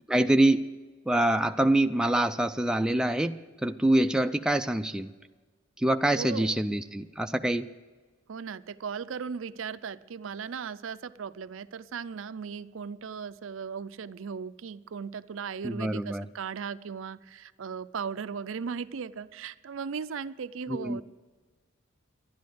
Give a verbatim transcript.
काहीतरी अ, आता मी मला असं-असं झालेलं आहे, तर तू याच्यावरती काय सांगशील? किंवा काय हो. सजेशन देशील? असा काही? हो ना, ते कॉल करून विचारतात, की "मला ना असा-असा प्रॉब्लेम आहे, तर सांग ना, मी कोणतं असं औषध घेऊ, की कोणता तुला आयुर्वेदिक असं बरोबर. काढा किंवा अ, पावडर वगैरे माहिती आहे का?" तर मग मी सांगते, की "हो, हं.